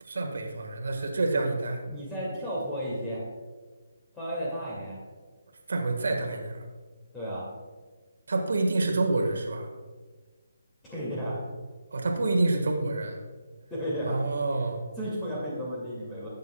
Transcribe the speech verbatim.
不算北方人，那是浙江一带。你再跳脱一些，范围再大一点。范围再大一点。对啊。他不一定是中国人是吧？对呀。哦，他不一定是中国人。对呀。哦。最重要的一个问题，你没问。